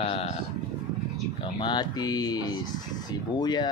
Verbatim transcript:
kamatis, sibuyas,